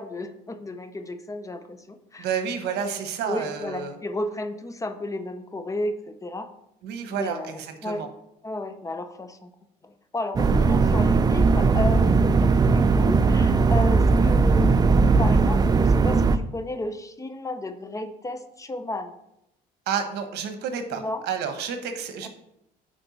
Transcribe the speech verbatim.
de de Michael Jackson, j'ai l'impression. Bah, oui, voilà, c'est ça, Oui, voilà, heu ils reprennent tous un peu les mêmes chorés et cetera. Oui, Mais, voilà, heu, ouais, exactement. ouais, ouais, mais à leur façon, quoi. Bon alors revenons sur le film, hem, du coup, heu, ce que par exemple, je sais pas si tu connais le film The Greatest Showman? Ah non, je ne connais pas. Non? Alors je t'ex je